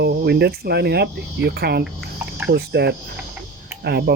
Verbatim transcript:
So when that's lining up, you can't push that uh,